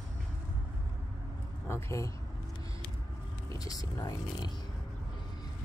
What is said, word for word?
Okay, you're just ignoring me.